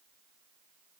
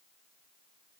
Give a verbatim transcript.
(no speech)